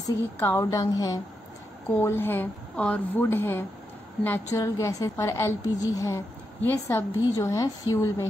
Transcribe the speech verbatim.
जैसे कि काव डंग है, कोल है और वुड है, नेचुरल गैसेस और एलपीजी है, ये सब भी जो है फ्यूल में